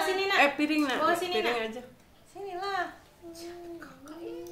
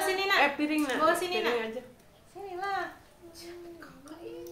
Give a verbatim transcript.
Sini nak. Eh piring nak. Bawa sini nak. Sinilah.